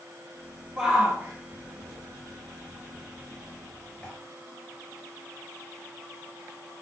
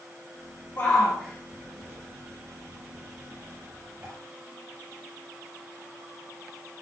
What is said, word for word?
Fuck!